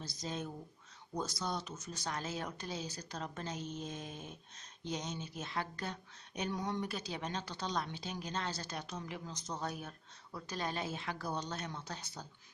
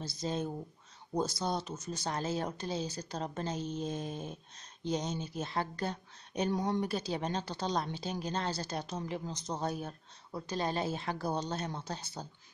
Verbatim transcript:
ازاي واقساط وفلوس عليا. قلت لها يا ست ربنا يعينك يا حاجه. المهم جت يا بنات تطلع ميتين جنيه عايزه تعطيهم لابن الصغير. قلت لها لا يا حاجه والله ما تحصل،